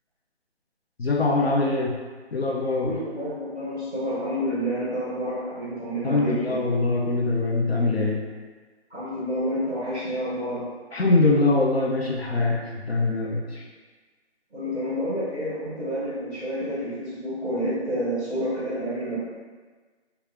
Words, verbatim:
ازيك يا عمر عامل ايه؟ ايه الأخبار؟ كله تمام والله يا مصطفى، الحمد لله. انت اخبارك يا حبيبي؟ طمنا الحمد عليك. لله والله كله تمام، انت عامل ايه؟ الحمد لله والله، انت وحشني. ايه اخبارك؟ الحمد لله والله ماشي الحال، انت عامل ايه يا ريس؟ كله تمام. بقول لك ايه، انا كنت بقلب من شويه كده في الفيسبوك ولقيت آه، صوره كده لايام المدرسه.